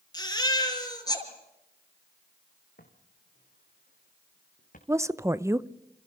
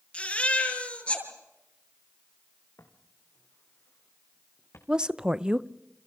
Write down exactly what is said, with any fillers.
We'll support you.